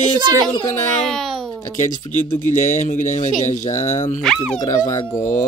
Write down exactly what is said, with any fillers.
Se inscreva no canal. Aqui é a despedida do Guilherme. O Guilherme vai viajar. Eu que vou gravar agora.